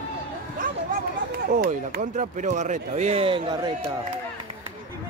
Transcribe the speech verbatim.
Uy, la contra, pero Garreta. Bien, Garreta.